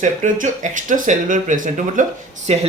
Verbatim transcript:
sceptre जो extra cellular present हो, मतलब